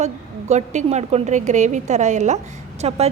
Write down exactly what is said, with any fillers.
ಗಟ್ಟಿಗೆ ಮಾಡಿಕೊಂಡ್ರೆ ಗ್ರೇವಿ ಥರ ಎಲ್ಲ ಚಪಾತಿ